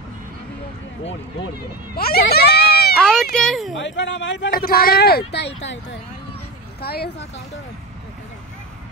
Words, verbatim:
Goal, goal. Out. Wide pada, wide pada. Tahu, tahu, tahu. Kaya sa counter.